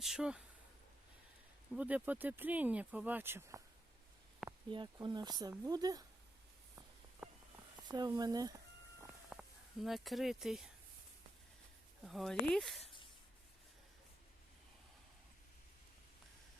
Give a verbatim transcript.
що буде потепління, побачимо, як воно все буде. Це в мене накритий горіх.